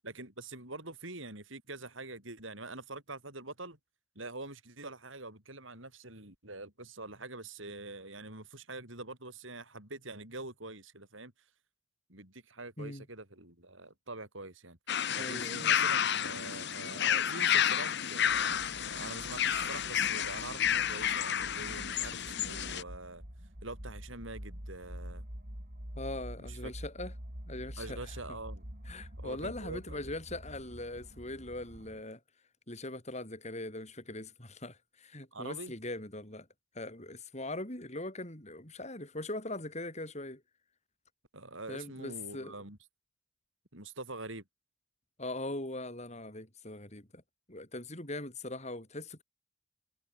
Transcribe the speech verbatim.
لكن بس برضه في يعني في كذا حاجه جديده. يعني انا اتفرجت على فهد البطل، لا هو مش جديد ولا حاجه، هو بيتكلم عن نفس ال- القصه ولا حاجه، بس آه، يعني ما فيهوش حاجه جديده برضه، بس يعني حبيت يعني الجو كويس كده فاهم، بيديك حاجه كويسه مم. كده في الطابع كويس يعني. لكن في مثلا آه، في مسلسلات آه، انا ما سمعتوش الصراحه، بس انا عارف انها كويسه يعني، زي مش عارف اسمه آه، اللي هو بتاع هشام ماجد آه، اه، مش اشغال فاكر. شقة. اشغال اشغال شقة. شقه اه. هو والله كان اللي هو حبيته في كان اشغال شقة ال- اسمه ايه اللي هو ال- اللي شبه طلعت زكريا ده، مش فاكر اسمه والله. عربي. ممثل جامد والله. آه، اسمه عربي، اللي هو كان مش عارف، هو شبه طلعت زكريا كده شوية. آه، فاهم بس. اسمه آه، مص- مصطفى غريب. اه، هو الله ينور عليك، مستوى غريب ده. تمثيله جامد الصراحة، وتحسه